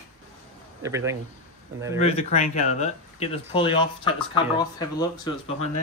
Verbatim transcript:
everything in that area. Move the crank out of it. Get this pulley off, take this cover yeah. off, have a look, see what's behind that.